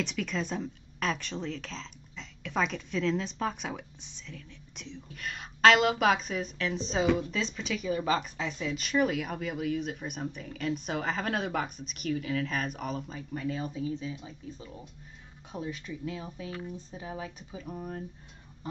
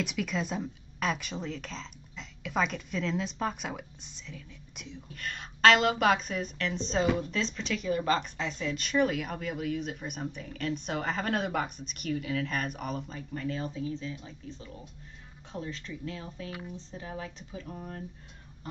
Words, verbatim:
It's because I'm actually a cat. If I could fit in this box, I would sit in it too. I love boxes, and so this particular box, I said, surely I'll be able to use it for something. And so I have another box that's cute, and it has all of my, my nail thingies in it, like these little Color Street nail things that I like to put on.